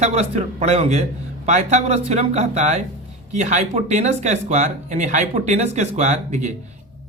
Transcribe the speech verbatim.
Pythagoras theorem पढ़े होंगे। Pythagoras theorem कहता है कि हाइपोटेनस का स्क्वायर यानी हाइपोटेनस का स्क्वायर देखिए